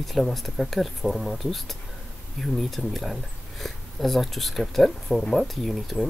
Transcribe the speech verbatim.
ለማስተካከል ፎርማት ውስጥ ዩኒት የሚላል እዛች ውስጥ ገብተን ፎርማት ዩኒት ወይም